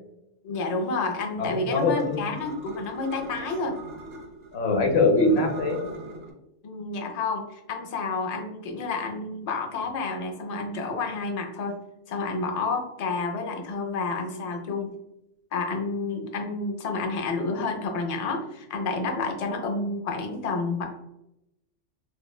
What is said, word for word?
Dạ đúng rồi anh, tại vì Nó cái nó lúc đó cá nó ngửi mà nó mới tái tái thôi. ờ, anh sợ vị nát thế. Ừm, dạ không, anh xào anh kiểu như là anh bỏ cá vào này xong rồi anh rửa qua hai mặt thôi, xong rồi anh bỏ cà với lại thơm vào anh xào chung. À, anh anh xong rồi anh hạ lửa lên thật là nhỏ, anh đậy nắp lại cho nó um khoảng tầm